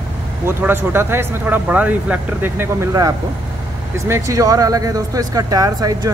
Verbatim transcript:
वो थोड़ा छोटा था, इसमें थोड़ा बड़ा रिफ्लेक्टर देखने को मिल रहा है आपको। इसमें एक चीज़ और अलग है दोस्तों, इसका टायर साइज जो